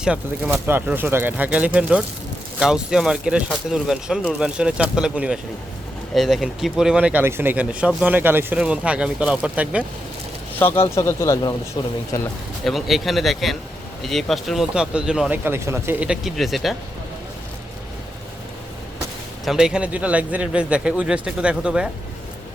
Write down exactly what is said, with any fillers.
আপনাদেরকে মাত্র আঠারোশো টাকায় ঢাকা এলিফ্যান্ট রোড গাউসিয়া মার্কেটের সাথে নূর ম্যানশন, নূর ম্যানশনের চারতলায় পূর্ণিমাশারি। এই দেখেন কি পরিমাণে কালেকশন, এখানে সব ধরনের কালেকশনের মধ্যে আগামীকাল অফার থাকবে। সকাল সকাল চলে আসবেন আমাদের শোরুমে ইনশাল্লাহ। এবং এখানে দেখেন এই যে এই পাঁচটার মধ্যে আপনাদের জন্য অনেক কালেকশন আছে। এটা কি ড্রেস? এটা আমরা এখানে দুইটা লাক্সারি ড্রেস দেখাই, ওই ড্রেসটা একটু দেখো তো ভাইয়া।